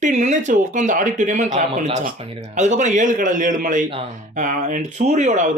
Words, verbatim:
Fifteen minutes உட்காந்து ஆடிட்டோரியமா clap பண்ணிச்சான். அதுக்கப்புறம் ஏழு கடல் ஏழு மலை, சூரியோட